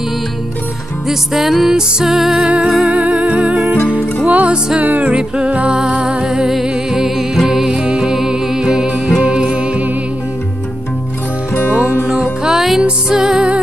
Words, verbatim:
This then, sir, was her reply. Oh no, kind sir,